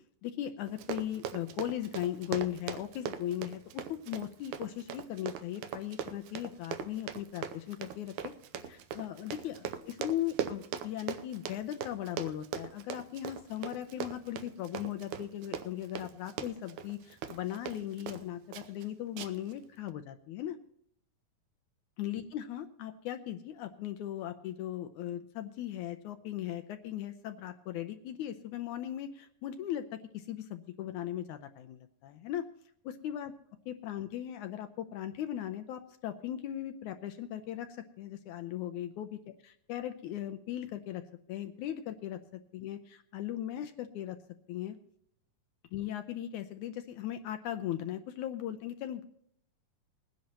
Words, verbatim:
देखिए, अगर कोई अ, कॉलेज गाइंग गोइंग है, ऑफ़िस गोइंग है, तो उसको मोस्टली कोशिश ये करनी चाहिए, ट्राई ये करना चाहिए रात में ही अपनी प्रिपरेशन करके रखें। अ, देखिए इसमें अ, यानी कि वेदर का बड़ा रोल होता है। अगर आपके यहाँ समर है, फिर वहाँ थोड़ी-सी प्रॉब्लम हो जाती है क्योंकि क्योंकि अगर आप रात को ही सब्ज़ी बना लेंगी या बना के रख देंगी, तो वो मॉर्निंग में खराब हो जाती है ना? लेकिन हाँ, आप क्या कीजिए अपनी जो आपकी जो अ, सब्ज़ी है, चॉपिंग है, कटिंग है, सब रात को रेडी कीजिए। सुबह मॉर्निंग में मुझे नहीं लगता कि किसी भी सब्ज़ी को बनाने में ज़्यादा टाइम लगता है, है ना? उसके बाद आपके परांठे हैं, अगर आपको परांठे बनाने हैं तो आप स्टफिंग की भी प्रिपरेशन करके रख सकते हैं। जैसे आलू हो गए, गोभी के कैरट की अ, पील करके रख सकते हैं, ग्रेट करके रख सकती हैं, आलू मैश करके रख सकती हैं। या फिर ये कह सकती हैं जैसे हमें आटा गूँथना है, कुछ लोग बोलते हैं कि चल